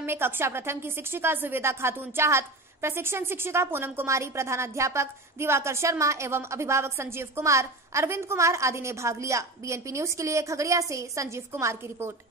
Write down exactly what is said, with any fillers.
में कक्षा प्रथम की शिक्षिका जुबेदा खातून चाहत, प्रशिक्षण शिक्षिका पूनम कुमारी, प्रधानाध्यापक दिवाकर शर्मा एवं अभिभावक संजीव कुमार, अरविंद कुमार आदि ने भाग लिया। बीएनपी न्यूज के लिए खगड़िया से संजीव कुमार की रिपोर्ट।